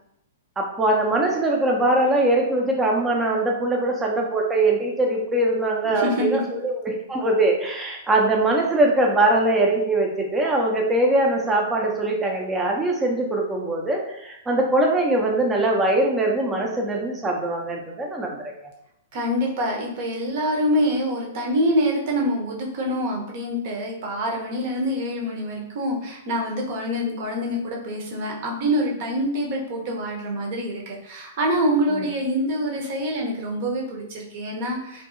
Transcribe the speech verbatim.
அப்போ அந்த மனசுல இருக்கிற பாரம்லாம் இறக்கி வச்சுட்டு, அம்மா நான் அந்த புள்ள கூட சண்டை போட்டேன். என் டீச்சர் இப்படி இருந்தாங்க. அப்படிலாம் சொல்லி முடிக்கும்போதே, அந்த மனசுல இருக்கிற பாரம்லாம் இறக்கி வச்சுட்டு, அவங்க தேவையான சாப்பாடு சொல்லிட்டாங்க இல்லையா? அதையும் செஞ்சு குடுக்கும்போது, அந்த குழந்தைங்க வந்து நல்லா வயிறு நிறைஞ்சு, மனசு நிறைஞ்சு சாப்பிடுவாங்கன்றத நான் நம்புறேங்க. கண்டிப்பா. இப்ப எல்லாருமே ஒரு தனி நேரத்த நம்ம ஒதுக்கணும் அப்டின்ட்டு, இப்ப ஆறு மணிலேருந்து ஏழு மணி வரைக்கும் நான் வந்து குழந்தைங்க குழந்தைங்க கூட பேசுவேன். அப்டின்னு ஒரு டைம் டேபிள் போட்டு வாழ்ற மாதிரி இருக்கு. ஆனா ம். உங்களுடைய இந்த ஒரு செயல் எனக்கு ரொம்பவே பிடிச்சிருக்கு. ஏன்னா,